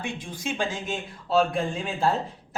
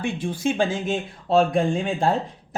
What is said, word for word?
भी जूसी बनेंगे और गलने में दाल